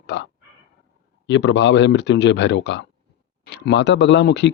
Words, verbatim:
सकता। ये प्रभाव है मृत्युंजय भैरव का। माता बगलामुखी